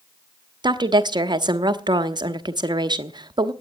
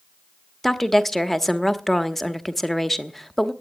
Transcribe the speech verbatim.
Doctor Dexter had some rough drawings under consideration, but